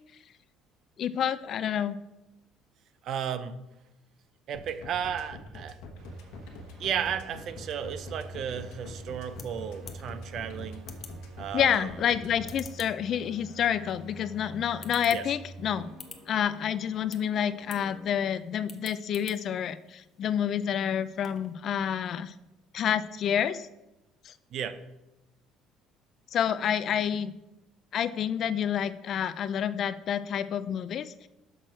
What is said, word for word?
Epoch, I don't know. Um, Epic. Uh, uh, yeah, I, I think so. It's like a historical time traveling. Yeah, Um, like like histor- hi- historical, because not not not yes. epic. No, uh, I just want to mean like uh, the the the series or the movies that are from uh, past years. Yeah. So I I I think that you like uh, a lot of that that type of movies.